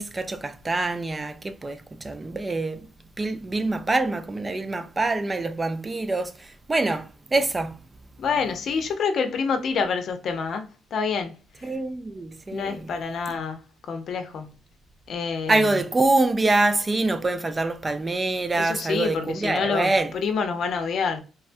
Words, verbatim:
Cacho Castaña, ¿qué puede escuchar? Eh, Vilma Palma, como una Vilma Palma y los vampiros. Bueno, eso. Bueno, sí, yo creo que el primo tira para esos temas, ¿eh? Está bien. Sí, sí. No es para nada complejo. Eh, algo de cumbia, sí, no pueden faltar los Palmeras. Eso sí, algo de porque cumbia, si no los bueno. primos nos van a odiar.